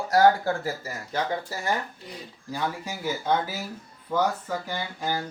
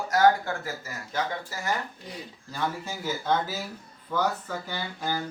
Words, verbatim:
Add कर देते हैं। क्या करते हैं? यहाँ लिखेंगे एडिंग फर्स्ट सेकेंड एंड